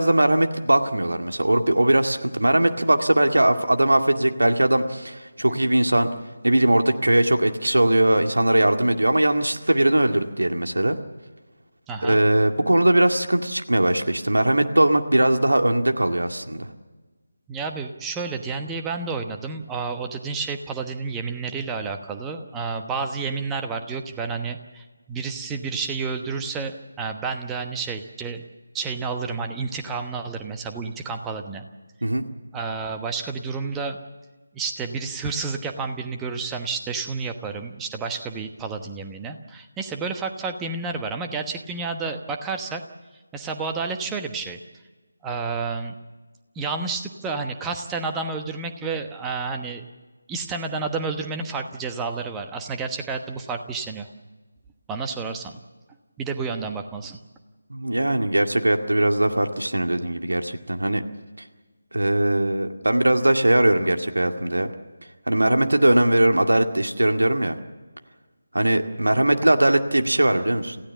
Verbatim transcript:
da merhametli bakmıyorlar mesela. O, o biraz sıkıntı. Merhametli baksa belki adam affedecek, belki adam çok iyi bir insan, ne bileyim oradaki köye çok etkisi oluyor, insanlara yardım ediyor ama yanlışlıkla birini öldürdü diyelim mesela. Aha. Ee, bu konuda biraz sıkıntı çıkmaya başlıyor işte. Merhametli olmak biraz daha önde kalıyor aslında. Ya abi şöyle D and D'yi ben de oynadım. Aa, o dediğin şey Paladin'in yeminleriyle alakalı. Aa, bazı yeminler var. Diyor ki ben hani birisi bir şeyi öldürürse e, ben de hani şey ce- şeyini alırım hani intikamını alırım mesela bu intikam Paladin'e. Hı hı. Aa, başka bir durumda işte birisi hırsızlık yapan birini görürsem işte şunu yaparım. İşte başka bir Paladin yemini. Neyse böyle farklı farklı yeminler var ama gerçek dünyada bakarsak mesela bu adalet şöyle bir şey. Aa, yanlışlıkla hani kasten adam öldürmek ve e, hani istemeden adam öldürmenin farklı cezaları var. Aslında gerçek hayatta bu farklı işleniyor. Bana sorarsan. Bir de bu yönden bakmalısın. Yani gerçek hayatta biraz daha farklı işleniyor dediğin gibi gerçekten. Hani eee, ben biraz daha şey arıyorum gerçek hayatımda ya. Hani merhamete de önem veriyorum, adalet de istiyorum diyorum ya. Hani merhametli adalet diye bir şey var biliyor musun?